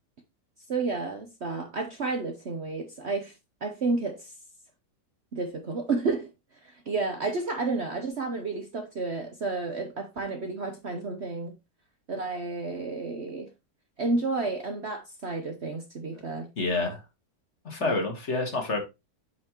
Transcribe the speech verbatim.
So yeah, it's that. I've tried lifting weights. I I think it's difficult. Yeah, I just I don't know. I just haven't really stuck to it. So it, I find it really hard to find something that I enjoy and that side of things, to be fair. Yeah, fair enough. Yeah, it's not for